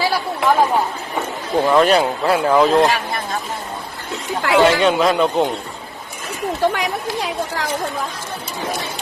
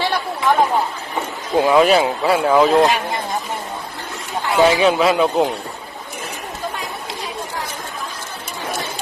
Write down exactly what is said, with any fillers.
ไม่ละกุ้งเอาหรอบ่กุ้งเอายังบ้านเอาอยู่ใส่เงินบ้านเอากุ้งกุ้งตัวใหม่มันขึ้นใหญ่กว่าเก่าเพิ่นวะ